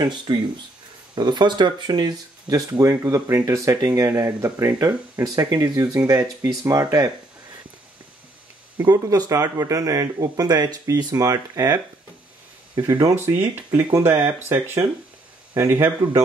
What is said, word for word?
to use. Now the first option is just going to the printer setting and add the printer, and second is using the H P Smart app. Go to the start button and open the H P Smart app. If you don't see it, click on the app section and you have to download